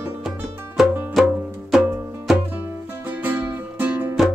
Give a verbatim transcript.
(no speech)